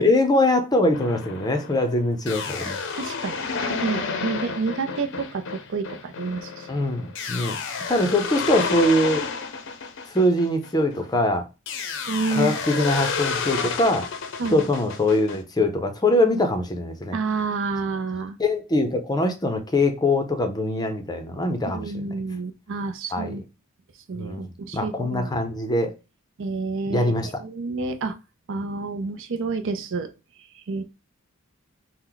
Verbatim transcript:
英語はやった方がいいと思いますけどね。それは全然違うからね。確かに。苦手とか得意とかありますし。うん。ね、多分ひょっとしたらそういう数字に強いとか、科学的な発想に強いとか、人とのそういうのに強いとか、それは見たかもしれないですね。ああ。っていうか、この人の傾向とか分野みたいなのは見たかもしれないです。ああ、そうですね。まあ、こんな感じでやりました。えー、あ、あ、面白いです。えー